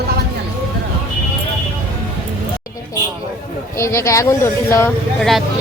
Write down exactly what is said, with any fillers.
এই জায়গায় আগুন ধরছিল রাত্রে।